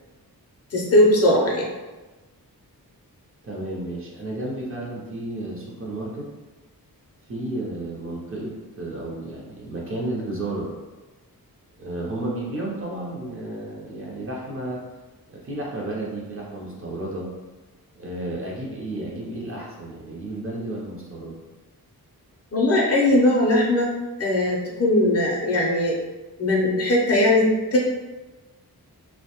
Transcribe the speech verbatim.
تستوي بسرعة يعني. تمام ماشي، أنا جنبي فعلًا في سوبر ماركت، في منطقة أو يعني مكان الجزارة، آآ هُم بيبيعوا طبعًا آه، يعني لحمة، في لحمة بلدي، في لحمة مستوردة، آآ أجيب إيه، أجيب إيه الأحسن يعني أجيب البلدي والّا المستورد؟ والله أي نوع لحمة آه تكون آه، يعني من حتة يعني